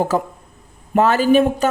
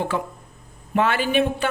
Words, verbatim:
മാലിന്യമുക്ത